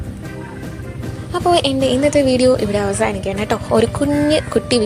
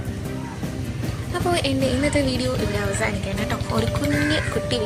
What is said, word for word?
അപ്പോൾ എൻ്റെ ഇന്നത്തെ വീഡിയോ ഇവിടെ അവസാനിക്കുകയാണ് കേട്ടോ. ഒരു കുഞ്ഞ് കുട്ടി